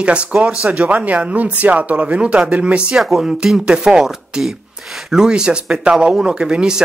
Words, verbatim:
Domenica scorsa Giovanni ha annunziato la venuta del Messia con tinte forti. Lui si aspettava uno che venisse